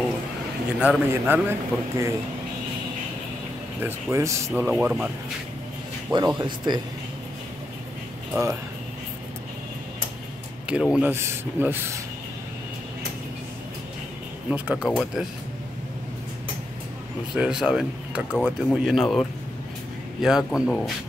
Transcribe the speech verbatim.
llenarme, llenarme, porque después no la voy a armar. Bueno, este uh, quiero unas, unas unos cacahuates. Ustedes saben, cacahuate es muy llenador. Ya cuando